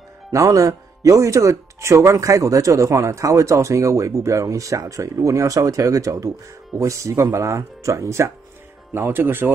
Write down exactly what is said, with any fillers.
然后呢，由于这个球杆开口在这的话呢，它会造成一个尾部比较容易下垂。如果你要稍微调一个角度，我会习惯把它转一下，然后这个时候